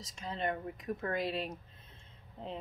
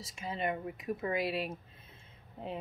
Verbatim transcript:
Just kind of recuperating